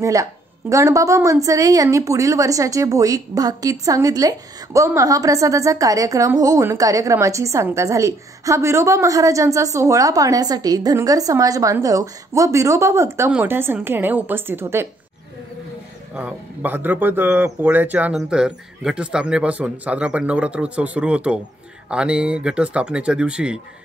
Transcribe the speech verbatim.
नेल्या। गणबाबा मनसरे यांनी पुढील वर्षाचे भोई भाकीत सांगितले व महाप्रसादाचा कार्यक्रम होऊन कार्यक्रमाची सांगता झाली। हा बिरोबा महाराजांचा सोहळा पाहण्यासाठी धनगर समाज बांधव व बिरोबा भक्त मोठ्या संख्येने उपस्थित होते। भाद्रपद पोळ्याच्या नंतर घटस्थापनेपासून साधारणपणे नवरात्र उत्सव सुरू होतो आणि घटस्थापनेच्या दिवशी